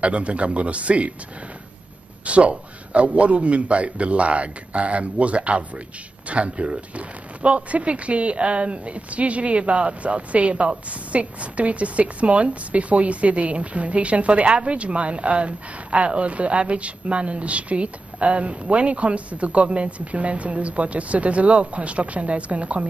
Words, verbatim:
I don't think I'm going to see it. So, uh, what do we mean by the lag, and what's the average time period here? Well, typically, um, it's usually about, I'd say, about six, three to six months before you see the implementation. For the average man, um, uh, or the average man on the street, um, when it comes to the government implementing this budget, so there's a lot of construction that is going to come in.